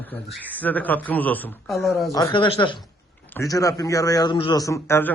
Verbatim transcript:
Kardeşim. Size de katkımız olsun. Allah razı olsun. Arkadaşlar Yüce Rabbim yar ve yardımcınız olsun. Ercan